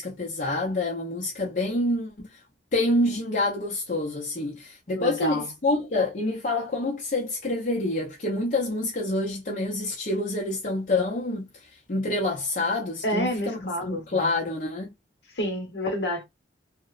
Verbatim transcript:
música pesada, é uma música bem... tem um gingado gostoso, assim. Depois você Legal. escuta e me fala como que você descreveria, porque muitas músicas hoje também, os estilos, eles estão tão entrelaçados que não É, fica mais tão mesclados, né? claro, né? Sim, é verdade.